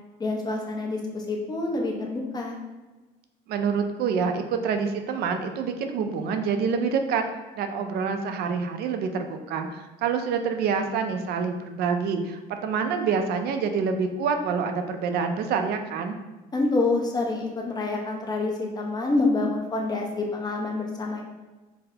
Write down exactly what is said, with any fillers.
dan suasana diskusi pun lebih terbuka. Menurutku ya, ikut tradisi teman itu bikin hubungan jadi lebih dekat dan obrolan sehari-hari lebih terbuka. Kalau sudah terbiasa nih saling berbagi, pertemanan biasanya jadi lebih kuat walau ada perbedaan besar ya kan? Tentu, sering ikut merayakan tradisi teman membangun fondasi pengalaman bersama